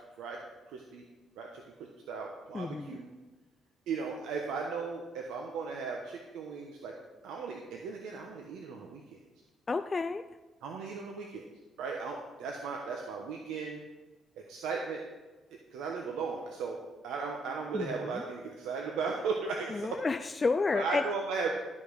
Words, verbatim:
fried crispy, fried chicken crispy style barbecue. Mm-hmm. You know, if I know if I'm gonna have chicken wings, like I only and then again I only eat it on the weekends. Okay. I only eat on the weekends, right? I don't, that's my that's my weekend excitement because I live alone, so I don't I don't really have a lot of things to get excited about, right? So sure. I And, go I have